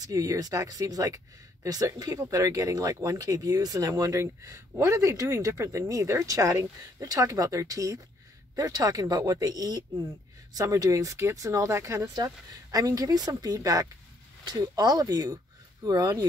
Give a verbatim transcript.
few years back, it seems like there's certain people that are getting like one K views, and I'm wondering, what are they doing different than me? They're chatting, they're talking about their teeth, they're talking about what they eat, and some are doing skits and all that kind of stuff. I mean, giving some feedback to all of you who are on YouTube.